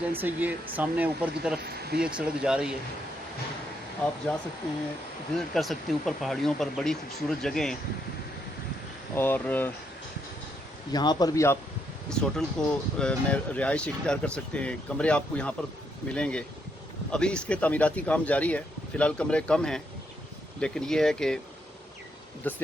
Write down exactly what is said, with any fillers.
जैसे ये सामने ऊपर की तरफ भी एक सड़क जा रही है, आप जा सकते हैं, विज़िट कर सकते हैं। ऊपर पहाड़ियों पर बड़ी खूबसूरत जगह हैं और यहाँ पर भी आप इस होटल को में रिहाइश इख्तियार कर सकते हैं। कमरे आपको यहाँ पर मिलेंगे। अभी इसके तामीराती काम जारी है, फ़िलहाल कमरे कम हैं, लेकिन ये है कि दस्तयाब